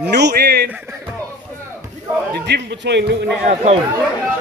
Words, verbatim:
Newton. The difference between Newton and Alcoa.